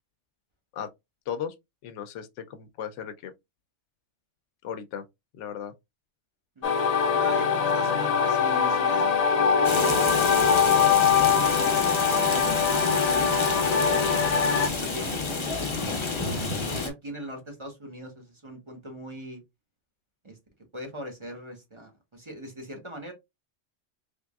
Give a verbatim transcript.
a todos y no sé, este, cómo puede ser de que ahorita, la verdad. Aquí en el norte de Estados Unidos, ese es un punto muy, este, que puede favorecer, este, a, pues, sí, de de cierta manera